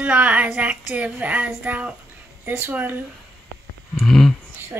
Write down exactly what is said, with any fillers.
Not as active as that this one. Mm-hmm. So